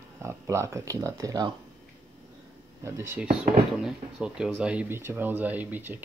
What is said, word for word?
a placa aqui lateral. Já deixei solto, né? Soltei os arribite, vai usar arribite aqui.